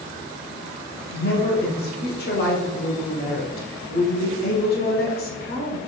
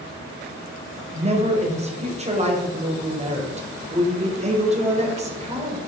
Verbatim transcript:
Never in his future life of global merit would he be able to annex power.